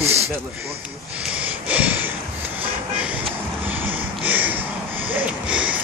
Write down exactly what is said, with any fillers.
That